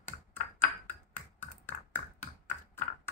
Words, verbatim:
(no speech)